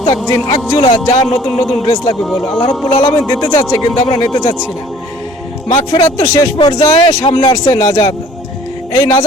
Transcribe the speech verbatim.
তাকজিন আকজুলা, যা নতুন নতুন ড্রেস লাগবে বলো। আল্লাহ রাব্বুল আলামিন দিতে চাচ্ছে কিন্তু আমরা নিতে চাচ্ছি না। মাগফিরাত তো শেষ পর্যায়ে, সামনে আসছে নাজাত। এই নাজাত